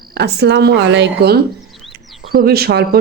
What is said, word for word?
আসসালামু আলাইকুম। খুবই স্বল্প